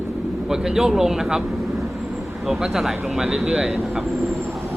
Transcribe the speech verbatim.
กดคันโยกลงนะครับลมก็จะไหลลงมาเรื่อยๆนะครับ